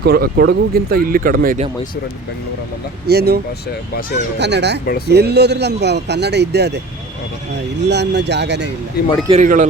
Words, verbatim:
ಕೊಡಗುಗಿಂತ ಇಲ್ಲಿ ಕಡಿಮೆ ಇದೆಯಾ ಮೈಸೂರಲ್ಲಿ ಬೆಂಗಳೂರಲ್ಲೆಲ್ಲ ಏನು ಭಾಷೆ ಭಾಷೆ ಕನ್ನಡ ಎಲ್ಲೋದ್ರೂ ನಮ್ಮ ಕನ್ನಡ ಇದ್ದೇ ಅದೇ ಇಲ್ಲ ಅನ್ನೋ ಜಾಗನೇ ಇಲ್ಲ. ಈ ಮಡಿಕೇರಿಗಳೆಲ್ಲ